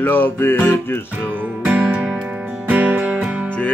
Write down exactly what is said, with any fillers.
Love it just so.